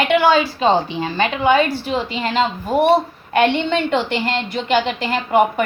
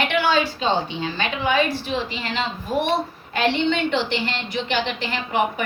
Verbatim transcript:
Metalloids क्या होती हैं? मेटलॉइड्स जो होती हैं ना वो एलिमेंट होते हैं जो क्या करते हैं, प्रॉपर्टी